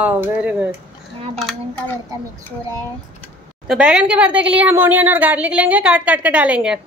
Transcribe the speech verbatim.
Very good. यहाँ बैंगन का भरता मिक्स हो रहा है। तो बैंगन के भरते के लिए हम ऑनियन और गार्लिक लेंगे, काट काट कर डालेंगे।